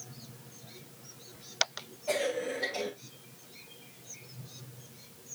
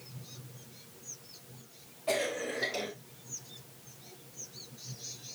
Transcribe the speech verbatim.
(no speech)